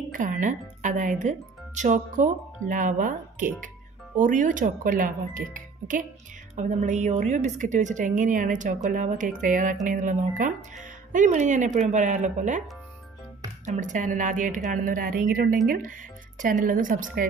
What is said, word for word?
കേക്കാണ്, അതായത് choco lava cake, Oreo choco lava cake. Okay, അപ്പോൾ നമ്മൾ ഈ ഒറിയോ ബിസ്ക്കറ്റ് വെച്ചിട്ട് എങ്ങനെയാണ് ചോക്കോ ലാവ കേക്ക് തയ്യാറാക്കണേന്നുള്ളത് നോക്കാം. അതിന് മുന്നേ ഞാൻ എപ്പോഴും പറയാറുള്ള പോലെ നമ്മുടെ ചാനൽ ആദ്യമായിട്ട് കാണുന്നവർ ആരെങ്കിലും ഉണ്ടെങ്കിൽ ചാനലൊന്ന് സബ്സ്ക്രൈബ്